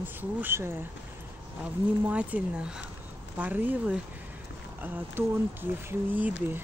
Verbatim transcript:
Слушая внимательно порывы, тонкие флюиды